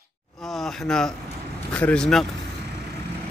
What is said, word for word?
آه احنا خرجنا